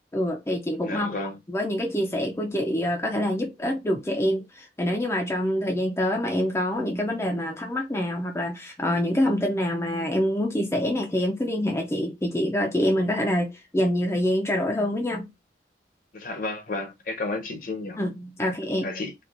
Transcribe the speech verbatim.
Ừ, thì chị cũng Dạ mong vâng. với những cái chia sẻ của chị, ờ, có thể là giúp ích được cho em. Và nếu như mà trong thời gian tới mà em có những cái vấn đề mà thắc mắc nào hoặc là, ờ, những cái thông tin nào mà em muốn chia sẻ nè, thì em cứ liên hệ chị, thì chị có chị em mình có thể là dành nhiều thời gian trao đổi hơn với nhau. Dạ vâng, vâng, em cảm ơn chị rất nhiều. Ừm, ô kê em. Chào chị.